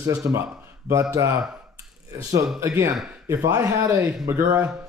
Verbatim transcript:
system up. But uh, so again, if I had a Magura